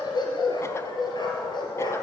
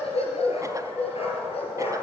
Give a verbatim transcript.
(no speech)